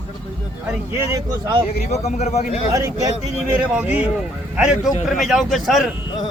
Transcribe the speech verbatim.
अरे ये देखो साहब, एक रिबो कम करवा के निकाल। अरे कहती नहीं मेरे भाजी, अरे डॉक्टर में जाओगे सर।